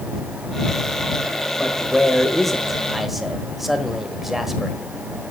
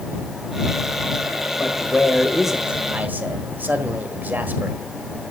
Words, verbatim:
But where is it? I said, suddenly exasperated.